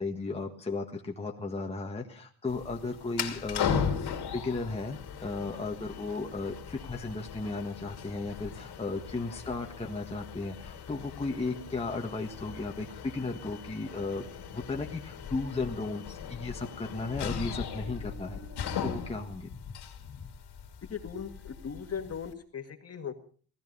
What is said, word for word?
नहीं जी, आपसे बात करके बहुत मज़ा आ रहा है। तो अगर कोई अ, बिगिनर है अ, अगर वो अ, फ़िटनेस इंडस्ट्री में आना चाहते हैं या फिर अ, जिम स्टार्ट करना चाहते हैं, तो वो कोई एक क्या एडवाइस दोगे आप एक बिगिनर को कि अ, होता है ना कि डूज़ एंड डोंट्स कि ये सब करना है और ये सब नहीं करना है, तो वो क्या होंगे? देखिए Doon dos and don'ts basically हो